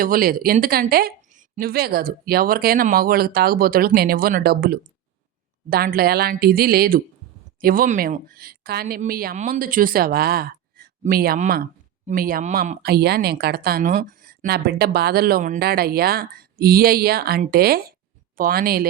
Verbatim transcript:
ఇవ్వలేదు. ఎందుకంటే నువ్వే కాదు, ఎవరికైనా మగవాళ్ళకి తాగుబోతుళ్ళకి నేను ఇవ్వను డబ్బులు, దాంట్లో ఎలాంటి ఇది లేదు, ఇవ్వం మేము. కానీ మీ అమ్మందు చూసావా, మీ అమ్మ మీ అమ్మ అయ్యా నేను కడతాను, నా బిడ్డ బాధల్లో ఉండాడయ్యా ఇయ్యయ్యా అంటే పోనీలే